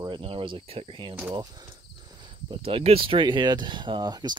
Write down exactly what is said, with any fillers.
right now, otherwise I cut your hands off. But uh, good straight head. Uh, just